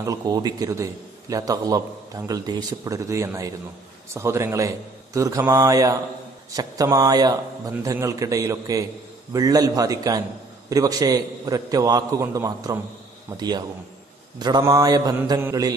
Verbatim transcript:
താങ്കൾ കോപിക്കരുത്, ലാ തഗ്ളബ്, താങ്കൾ ദേഷ്യപ്പെടരുത് എന്നായിരുന്നു. സഹോദരങ്ങളെ, ദീർഘമായ ശക്തമായ ബന്ധങ്ങൾക്കിടയിലൊക്കെ വിള്ളൽ ബാധിക്കാൻ ഒരുപക്ഷെ ഒരൊറ്റ വാക്കുകൊണ്ട് മാത്രം മതിയാകും. ദൃഢമായ ബന്ധങ്ങളിൽ